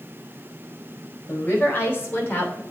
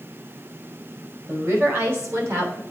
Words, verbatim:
The river ice went out